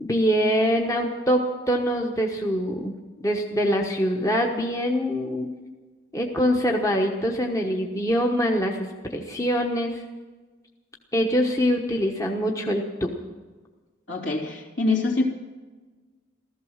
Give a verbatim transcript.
bien autóctonos de su, de, s- de la ciudad, bien eh, conservaditos en el idioma, en las expresiones. Ellos sí utilizan mucho el tú. Ok, en eso sí